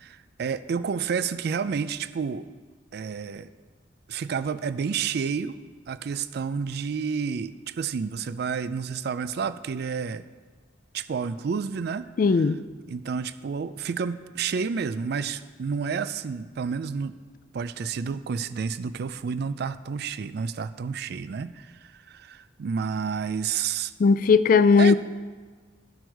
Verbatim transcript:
É, eu confesso que realmente, tipo, é, ficava, é bem cheio a questão de, tipo assim, você vai nos restaurantes lá, porque ele é, tipo, all inclusive, né? Sim. Então, tipo, fica cheio mesmo, mas não é assim, pelo menos no- pode ter sido coincidência do que eu fui não estar tão cheio, não estar tão cheio, né? Mas Não fica muito.